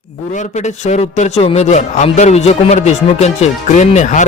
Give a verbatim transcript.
गुरुवार पेठेत शहर उत्तरचे उमेदवार आमदार विजयकुमार देशमुख यांचे क्रेनने हार